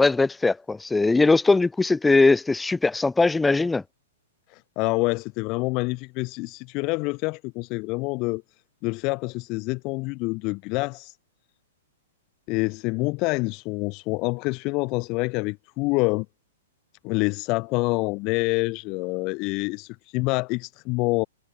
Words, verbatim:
rêverais de faire, quoi. C'est... Yellowstone, du coup, c'était, c'était super sympa, j'imagine. Alors ouais, c'était vraiment magnifique. Mais si, si tu rêves le faire, je te conseille vraiment de, de le faire parce que ces étendues de, de glace et ces montagnes sont, sont impressionnantes, hein. C'est vrai qu'avec tout euh, les sapins en neige euh, et, et ce climat extrêmement